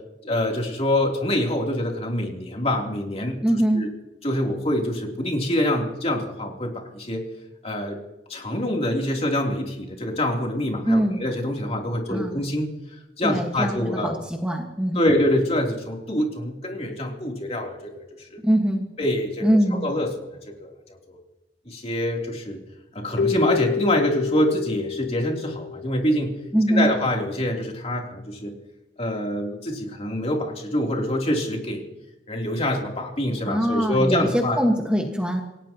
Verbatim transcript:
呃，就是说从那以后我就觉得可能每年吧，每年就是嗯哼。就是我会就是不定期地让这样子的话，我会把一些，呃，常用的一些社交媒体的这个账户的密码，还有别嗯。的一些东西的话都会做一个啊，更新。这样子的对，这话就呃，样是个好习惯，嗯哼。对对对，这样子从杜从根源上杜绝掉了这个就是嗯哼，被这个敲嗯。诈勒索的这个叫做一些就是，呃，可能性吧。而且另外一个就是说自己也是洁身自好嘛，因为毕竟嗯哼。现在的话，有些人就是他可能就是，呃，自己可能没有把持住，或者说确实给人留下了什么把柄是吧？所以说哦，有一些这样子的话空子可以钻。